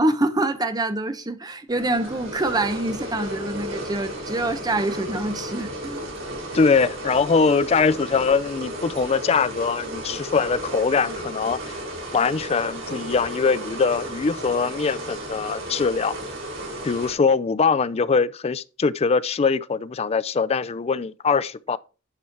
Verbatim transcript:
大家都是有点固刻板印象，觉得那个只有只有炸鱼薯条吃。对，然后炸鱼薯条你不同的价格，你吃出来的口感可能完全不一样，因为鱼的鱼和面粉的质量。比如说五磅的，你就会很就觉得吃了一口就不想再吃了，但是如果你二十磅，